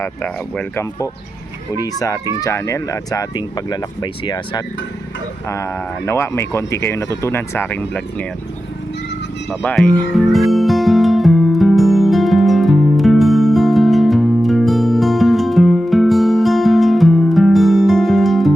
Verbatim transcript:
At uh, welcome po uli sa ating channel at sa ating paglalakbay siyasat. uh, Nawa may konti kayong natutunan sa aking vlog ngayon. Bye bye.